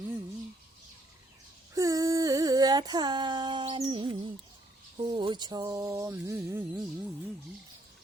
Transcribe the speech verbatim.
เพื่อท่านผู้ชม